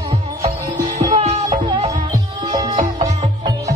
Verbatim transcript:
(no speech)